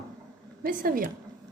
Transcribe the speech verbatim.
mais ça vient.